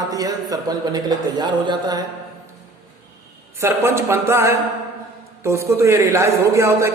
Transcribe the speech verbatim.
आती है, सरपंच बनने के लिए तैयार हो जाता है। सरपंच बनता है तो उसको तो ये रियलाइज हो गया होता है